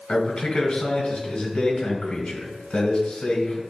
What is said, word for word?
Our particular scientist is a daytime creature. That is to say,